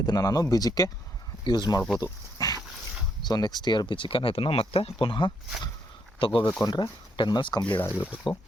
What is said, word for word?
ಇದನ್ನು ನಾನು ಬೀಜಕ್ಕೆ ಯೂಸ್ ಮಾಡ್ಬೋದು. ಸೊ ನೆಕ್ಸ್ಟ್ ಇಯರ್ ಬೀಜಕ್ಕೆ ಇದನ್ನು ಮತ್ತೆ ಪುನಃ ತೊಗೋಬೇಕು ಅಂದರೆ ಟೆನ್ ಮಂತ್ಸ್ ಕಂಪ್ಲೀಟ್ ಆಗಿರಬೇಕು.